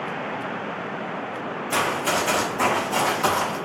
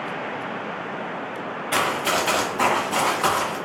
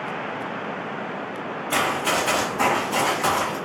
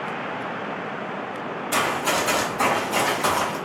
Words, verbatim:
(no speech)